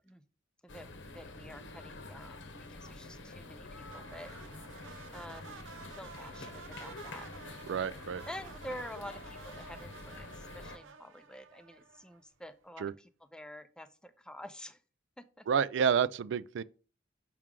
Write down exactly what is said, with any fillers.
that that we are cutting down because there's just too many people that um, feel passionate about that. Right, right. And there are a lot of people that have influence, especially in Hollywood. I mean, it seems that a lot of Sure. people there, that's their cause. Right, yeah, that's a big thing.